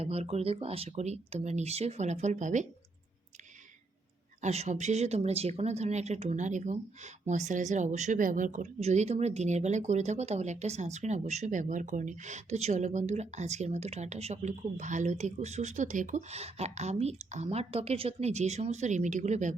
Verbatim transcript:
ব্যবহার করে দেখো, আশা করি তোমরা নিশ্চয়ই ফলাফল পাবে। আর সবশেষে তোমরা যে কোনো ধরনের একটা টোনার এবং ময়শ্চারাইজার অবশ্যই ব্যবহার করো। যদি তোমরা দিনের বেলায় করে থাকো তাহলে একটা সানস্ক্রিন অবশ্যই ব্যবহার করে নিও। তো চলো বন্ধুরা, আজকের মতো টাটা। সকলে খুব ভালো থেকো, সুস্থ থেকো। আর আমি আমার ত্বকের যত্নে যে সমস্ত রেমেডিগুলো ব্যবহার